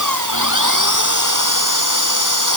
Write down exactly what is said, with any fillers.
(no speech)